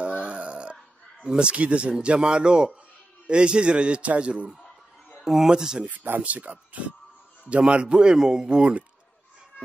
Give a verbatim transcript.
مسجد سن جمالو إيش يجري يتشاجرون أمة سن في دام سكابت جمال بوئ موبون